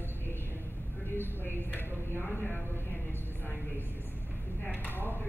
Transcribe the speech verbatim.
Produced ways that go beyond the applicant and its design basis. In fact, all